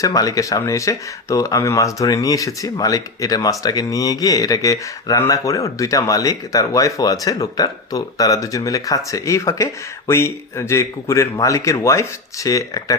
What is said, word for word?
মালিকের সামনে এসে, তো আমি মাছ ধরে নিয়ে এসেছি। মালিক এটা মাছটাকে নিয়ে গিয়ে এটাকে রান্না করে, ওর দুইটা মালিক, তার ওয়াইফও আছে লোকটার, তো তারা দুজন মিলে খাচ্ছে। এই ফাঁকে ওই যে কুকুরের মালিকের ওয়াইফ, সে একটা